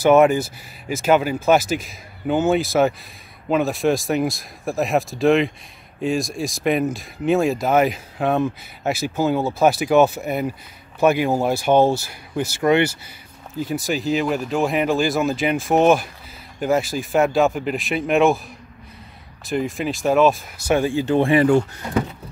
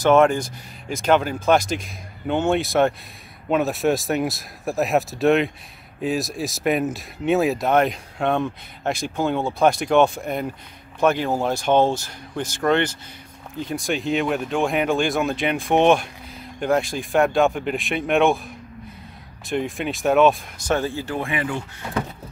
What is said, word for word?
side is is covered in plastic normally, so one of the first things that they have to do is is spend nearly a day um, actually pulling all the plastic off and plugging all those holes with screws. You can see here where the door handle is on the Gen four. They've actually fabbed up a bit of sheet metal to finish that off so that your door handle